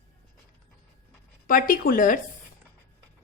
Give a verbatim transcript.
particulars